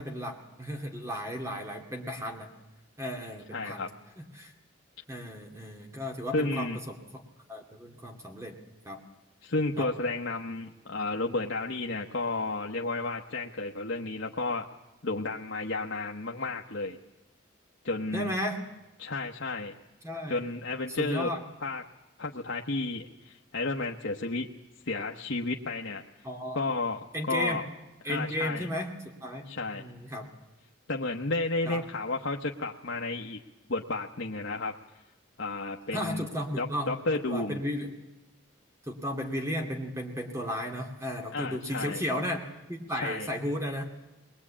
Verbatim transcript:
เป็นหลัก หลายหลายหลายเป็นพันนะเออเออเป็นใช่พันครับเออเออก็ถือว่าซึ่งเป็นความประสบความเอ่อเป็นความสำเร็จครับซึ่งตัวแสดงนำโรเบิร์ตดาวนี่เนี่ยก็เรียกว่าว่าแจ้งเกิดกับเรื่องนี้แล้วก็โด่งดังมายาวนานมากๆเลยจนได้ไหมใช่ใช่ใช่จนแอดเวนเจสุดอยร์อดภาคภาคสุดท้ายที่ไอรอนแมนเสียชีวิตเสียชีวิตไปเนี่ยอ๋อก็เอ็นเกก็มเอ็อ่านเกใช่มใช่ไหมสุดท้ายใช่อืมครับแต่เหมือนได้ได้คได้รับข่าวว่าเขาจะกลับมาในอีกบทบาทหนึ่งอะนะครับอ่าเป็นถ้าถูกต้องถูด็อกกต้องด็อกเตอร์ดูว่ามเป็นวิลถูกต้องเป็นวิลเลียนเป็นเป็นเป็นตัวร้ายเนาะเออดรอ่าดูสีใช่เขียวๆน่ะที่ใส่ใส่ใส่ฮู้ดนะนะ